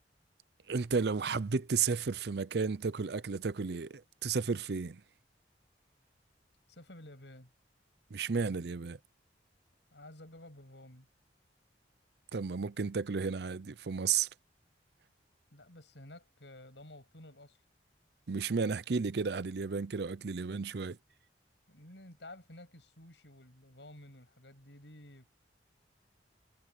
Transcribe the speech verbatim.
انت لو حبيت تسافر في مكان تاكل اكله، تاكل ايه؟ تسافر فين؟ سافر اليابان. مش معنى اليابان. عايز اجرب الرامن. طب ما ممكن تاكله هنا عادي في مصر. لا بس هناك آه، ده موطنه الاصلي. مش معنى، احكي لي كده عن اليابان كده واكل اليابان شويه. إن انت عارف هناك السوشي والرامن والحاجات دي دي